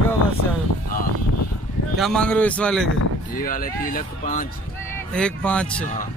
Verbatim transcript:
हाँ। क्या मांग रहे हो इस वाले के? ये वाले तीन लाख पाँच। एक पाँच। हाँ।